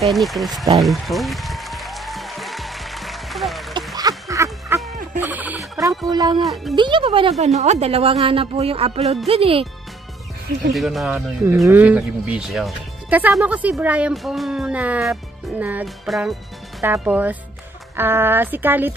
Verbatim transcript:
Penny Crystal. Parang kulang nga. Hindi nyo pa ba napanood? Dalawa nga na po yung upload dun eh. Hindi ko na ano yun. Mm. Kasi naging busy ako. Kasama ko si Brian pong na nag-prank. Tapos, uh, si Kali